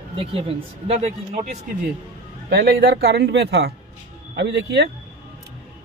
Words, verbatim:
देखिए फ्रेंड्स, इधर देखिए, नोटिस कीजिए, पहले इधर करंट में था, अभी देखिए